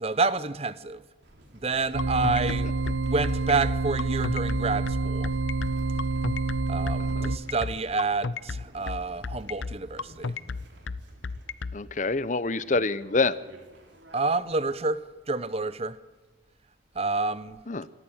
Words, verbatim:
So that was intensive. Then I went back for a year during grad school um, to study at uh, Humboldt University. Okay, and what were you studying then? Um, literature, German literature. Um, hmm.